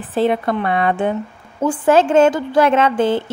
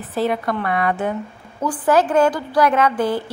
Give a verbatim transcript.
Terceira camada. O segredo do degradê